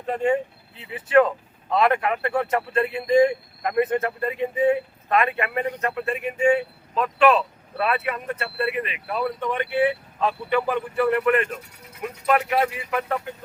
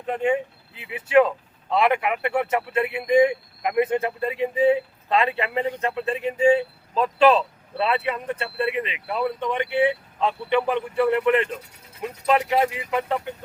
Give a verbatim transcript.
ఈ విషయం ఆడ కలెక్టర్ గారు చెప్ప జరిగింది, కమిషనర్ చెప్ప జరిగింది, స్థానిక ఎమ్మెల్యేకు చెప్ప జరిగింది, మొత్తం రాజకీయ అందరూ చెప్ప జరిగింది. కావున ఇంతవరకు ఆ కుటుంబాలకు ఉద్యోగం ఇవ్వలేదు. మున్సిపల్ కాదు ఈ పని తప్ప